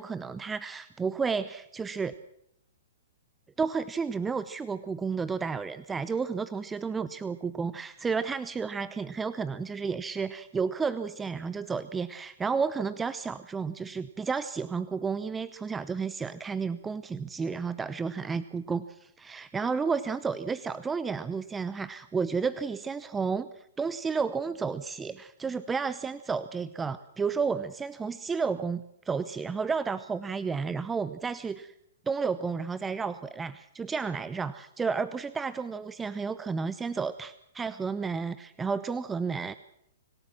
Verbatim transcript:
可能他不会就是都很甚至没有去过故宫的都大有人在，就我很多同学都没有去过故宫，所以说他们去的话肯很有可能就是也是游客路线，然后就走一遍。然后我可能比较小众，就是比较喜欢故宫，因为从小就很喜欢看那种宫廷剧，然后导致我很爱故宫。然后如果想走一个小众一点的路线的话，我觉得可以先从东西六宫走起，就是不要先走这个，比如说我们先从西六宫走起，然后绕到后花园，然后我们再去东六宫，然后再绕回来，就这样来绕，就是而不是大众的路线，很有可能先走太和门，然后中和门，